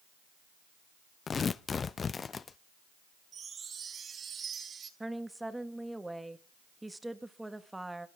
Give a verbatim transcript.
Turning suddenly away, he stood before the fire,